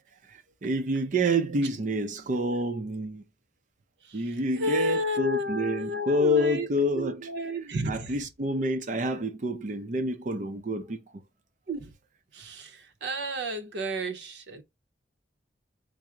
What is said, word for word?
If you get business, call me. If you get problem, Oh call my God. God. At this moment, I have a problem. Let me call on God. Be cool. Oh gosh.